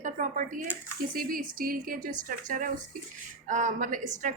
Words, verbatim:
का प्रॉपर्टी है किसी भी स्टील के जो स्ट्रक्चर है उसकी मतलब स्ट्रक्चर